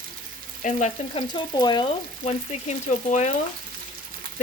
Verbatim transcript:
and let them come to a boil. Once they came to a boil,